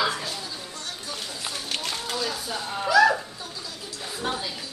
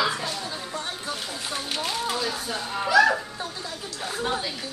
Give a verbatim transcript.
Oh, it's uh, nothing.